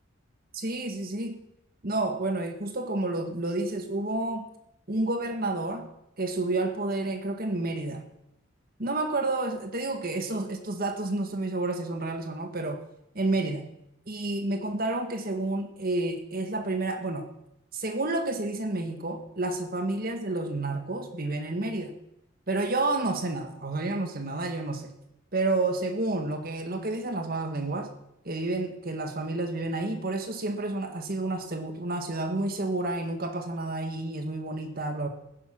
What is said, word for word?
Sí, sí, sí. No, bueno, y justo como lo, lo dices, hubo un gobernador que subió al poder, eh, creo que en Mérida. No me acuerdo, es- te digo que esos, estos datos no estoy muy segura si son reales o no, pero en Mérida. Y me contaron que según eh, es la primera, bueno, según lo que se dice en México, las familias de los narcos viven en Mérida. Pero yo no sé nada, o sea, yo no sé nada, yo no sé. Pero según lo que, lo que dicen las malas lenguas, que viven, que las familias viven ahí, por eso siempre es una, ha sido una, segu- una ciudad muy segura y nunca pasa nada ahí, y es muy bonita, bla, bla.